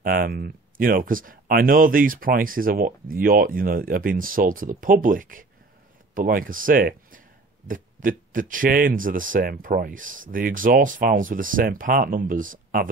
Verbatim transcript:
Um, you know, because I know these prices are what you're, you know, are being sold to the public, but like I say, the the the chains are the same price. The exhaust valves with the same part numbers are the